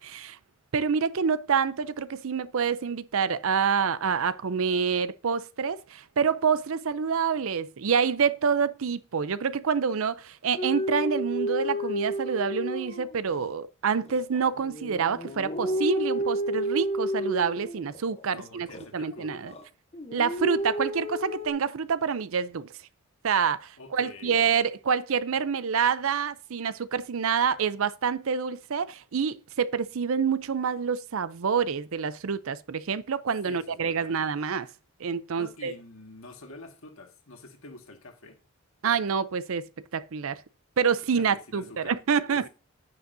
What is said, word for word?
Pero mira que no tanto, yo creo que sí me puedes invitar a, a- a comer postres, pero postres saludables. Y hay de todo tipo. Yo creo que cuando uno eh, entra en el mundo de la comida saludable, uno dice, pero antes no consideraba que fuera posible un postre rico, saludable, sin azúcar, sin ¿Cómo qué le absolutamente pongo? nada. La fruta, cualquier cosa que tenga fruta para mí ya es dulce. O sea, Ok. cualquier, cualquier mermelada sin azúcar, sin nada, es bastante dulce y se perciben mucho más los sabores de las frutas, por ejemplo, cuando Sí, no le eso es agregas verdad. nada más. No, y Entonces, no solo las frutas. No sé si te gusta el café. ay, no, pues es espectacular, pero El sin café sin azúcar. azúcar es